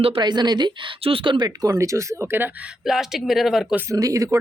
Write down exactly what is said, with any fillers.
Price అనేది చూసుకొని పెట్టుకోండి చూసి ఓకేనా. ప్లాస్టిక్ మిర్రర్ వర్క్ వస్తుంది, ఇది కూడా